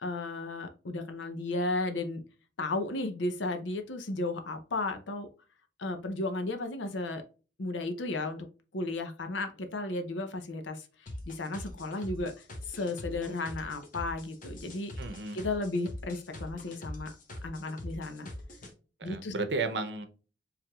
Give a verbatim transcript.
eee, udah kenal dia dan tahu nih desa dia tuh sejauh apa atau, eee, perjuangan dia pasti nggak semudah itu ya untuk kuliah karena kita lihat juga fasilitas di sana sekolah juga sesederhana apa gitu. Jadi Mhm. kita lebih respect banget sih sama anak-anak di sana, Ya, gitu sih. berarti emang